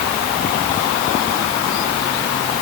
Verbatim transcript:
(no speech)